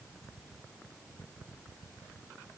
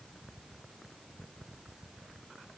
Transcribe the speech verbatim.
(no speech)